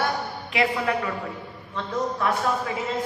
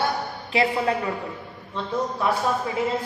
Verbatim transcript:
Careful ಆಗಿ ನೋಡ್ಕೊಳ್ಳಿ. ಒಂದು ಕಾಸ್ಟ್ ಆಫ್ ಮೆಟೀರಿಯಲ್ಸ್